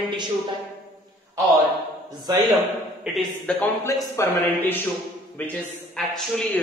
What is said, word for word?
tissue होता है, और xylem it is the complex permanent tissue which is actually